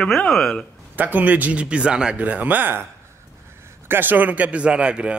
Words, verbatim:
mesmo, ela? Tá com medinho de pisar na grama? O cachorro não quer pisar na grama.